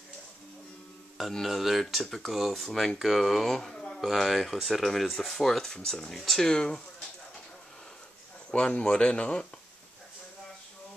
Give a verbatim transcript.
Another typical flamenco by Jose Ramirez the fourth from seventy-two. Juan Moreno.